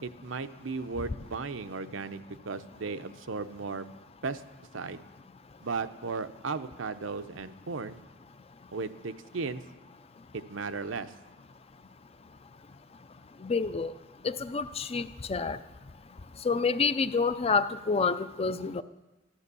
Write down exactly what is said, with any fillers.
It might be worth buying organic because they absorb more pesticide. But for avocados and corn with thick skins, it matter less. Bingo. It's a good cheap chat. So maybe we don't have to go one hundred percent